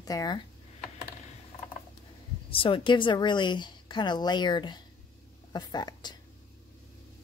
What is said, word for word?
there. So it gives a really kind of layered effect.